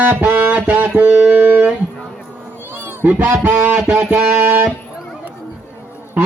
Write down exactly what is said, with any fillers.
pataku kita patakan